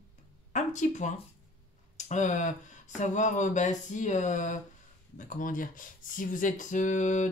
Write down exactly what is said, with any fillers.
un petit point. Euh, savoir euh, bah, si... Euh, bah, comment dire, si vous êtes euh,